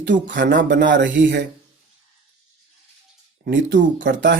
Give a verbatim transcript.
नीतू खाना बना रही है। नीतू करता है